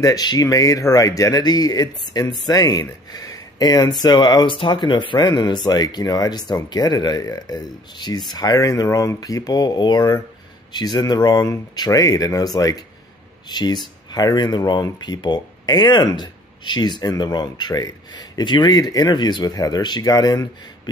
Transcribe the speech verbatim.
that she made her identity, it's insane. And so I was talking to a friend and it's like, you know, I just don't get it. I, I, she's hiring the wrong people, or she's in the wrong trade. And I was like, she's hiring the wrong people and she's in the wrong trade. If you read interviews with Heather, she got in